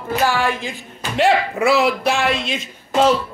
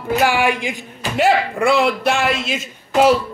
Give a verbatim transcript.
Layish, Lepro Dayish,